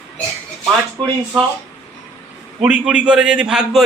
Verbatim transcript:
পাঁচ কুড়ি শ কুড়ি কুড়ি করে যদি ভাগ করি